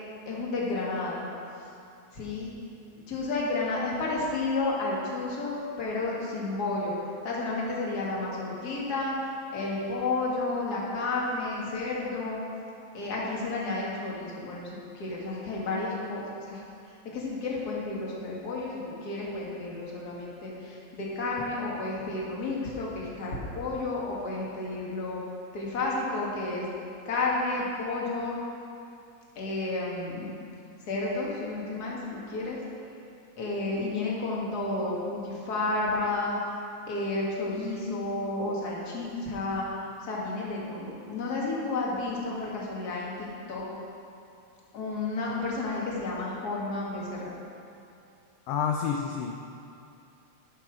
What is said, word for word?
es un desgranado, ¿sí? Chuzo desgranado es parecido al chuzo, pero sin bollo. O sea, solamente sería la mazorquita, el pollo, la carne, el cerdo. Eh, aquí se le añade chorizo, bueno, si tú quieres. O sea, es que hay varias cosas. O sea, es que si tú quieres puedes pedirlo solo de pollo, si tú quieres puedes pedirlo solamente de carne, o puedes pedirlo mixto, que es carne-pollo, o puedes pedirlo trifásico, que es carne, pollo, eh, cerdo, si no estoy mal, si tú quieres. Eh, y viene con todo, butifarra, eh, chorizo, salchicha, o sea, viene de todo. No sé si tú has visto por casualidad en TikTok una, un personaje que se llama Holman Becerra. Ah, sí, sí, sí.